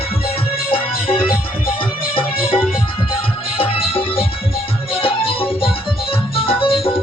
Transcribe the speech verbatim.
(no speech)